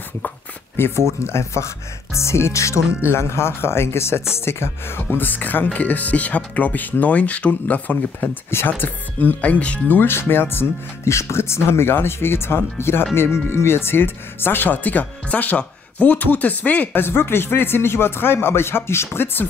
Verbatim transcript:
auf dem Kopf. Mir wurden einfach zehn Stunden lang Haare eingesetzt, Digga. Und das Kranke ist, ich habe, glaube ich, neun Stunden davon gepennt. Ich hatte eigentlich null Schmerzen. Die Spritzen haben mir gar nicht wehgetan. Jeder hat mir irgendwie erzählt, Sascha, Digga, Sascha, wo tut es weh? Also wirklich, ich will jetzt hier nicht übertreiben, aber ich habe die Spritzen